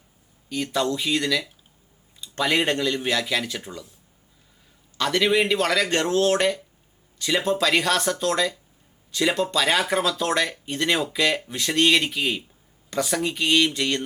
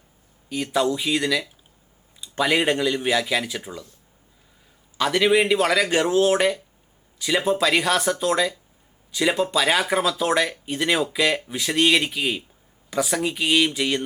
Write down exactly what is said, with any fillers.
ഈ തൗഹീദിനെ പലയിടങ്ങളിലും വ്യാഖ്യാനിച്ചിട്ടുള്ളത്. അതിനുവേണ്ടി വളരെ ഗർവോടെ, ചിലപ്പോൾ പരിഹാസത്തോടെ, ചിലപ്പോൾ പരാക്രമത്തോടെ ഇതിനെയൊക്കെ വിശദീകരിക്കുകയും പ്രസംഗിക്കുകയും ചെയ്യുന്ന